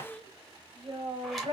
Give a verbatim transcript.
Ya